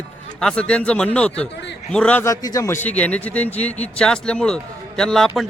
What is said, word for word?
असं त्यांचं म्हणणं होतं. मुर्रा जातीच्या म्हशी घेण्याची त्यांची इच्छा असल्यामुळं त्यांना आपण